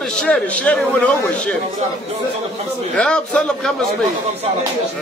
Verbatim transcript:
الشاري الشاري وين هو الشاري؟ ها بصلب خمسمية.